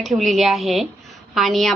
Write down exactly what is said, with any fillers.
ठेवलेली आहे आणि